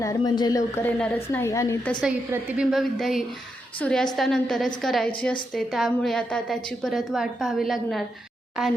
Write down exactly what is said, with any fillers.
म्हणजे लवकर येणारच नाही आणि तसंही प्रतिबिंबविद्या ही सूर्यास्तानंतरच करायची असते, त्यामुळे आता त्याची परत वाट पाहावी लागणार. आणि